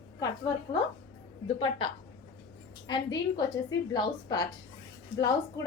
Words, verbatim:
Cut work లో dupatta and దీనికి వచ్చేసి బ్లౌజ్ పార్ట్. బ్లౌజ్ కూడా